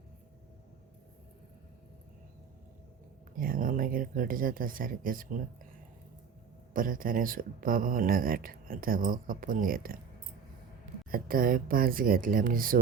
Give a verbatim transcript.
हांगा मागीर घट जाता सारकेंच म्हणून परत आनी सुटपा भावना घाट आतां हो कापून घेता. आतां हांवें पांच घेतल्या म्हणजे